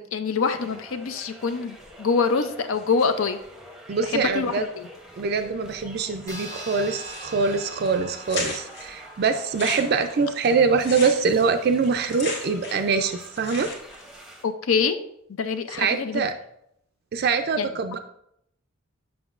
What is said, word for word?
يعني لوحده، ما باحبش يكون جوّه رز أو جوّه قطايف، بُصّي باحب أنا آكل بجد لوحده. بجد ما باحبش الزبيب خالص، خالص، خالص، خالص، بس باحب آكله في حالة واحدة بس، اللي هو أكنه محروق يبقى ناشف، فاهمة؟ أوكي، ده غري حاجة غريبة جدًا. ساعتها ساعتها يعني أتقبّل.